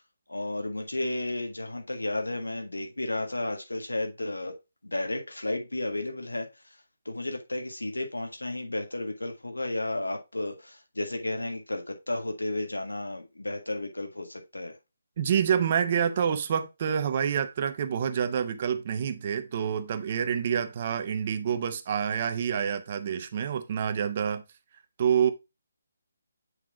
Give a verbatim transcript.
और मुझे जहाँ तक याद है मैं देख भी रहा था आजकल शायद डायरेक्ट फ्लाइट भी अवेलेबल है। तो मुझे लगता है कि सीधे पहुँचना ही बेहतर विकल्प होगा या आप जैसे कह रहे हैं कि कलकत्ता होते हुए जाना बेहतर विकल्प हो सकता है। जी, जब मैं गया था उस वक्त हवाई यात्रा के बहुत ज्यादा विकल्प नहीं थे, तो तब एयर इंडिया था, इंडिगो बस आया ही आया था देश में, उतना ज्यादा। तो